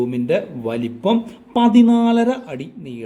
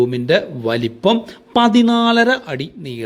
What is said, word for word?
റൂമിൻ്റെ വലിപ്പം പതിനാലര അടി നീളം.